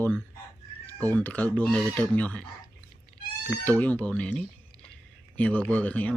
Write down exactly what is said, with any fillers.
côn côn từ các đuông này từ nhỏ hại từ tối ông bầu này ní nhà vừa vừa cái